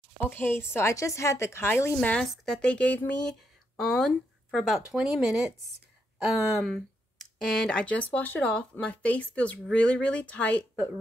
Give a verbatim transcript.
Okay, so I just had the Kylie mask that they gave me on for about twenty minutes. Um, and I just washed it off. My face feels really, really tight, but